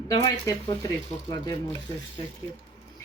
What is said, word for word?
Давайте по три покладемо все ж таки.